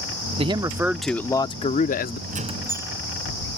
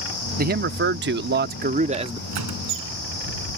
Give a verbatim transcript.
The hymn referred to Lord Garuda as the